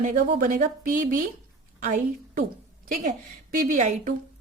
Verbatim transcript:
बनेगा वो बनेगा पी बी आई टू, ठीक है, पी बी आई टू।